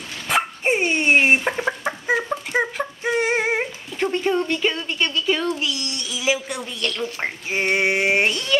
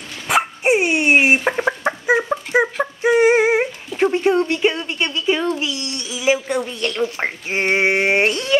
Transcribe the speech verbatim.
Kobe, Kobe, Kobe, Kobe, Kobe. Hello, Kobe. Hello, Parker.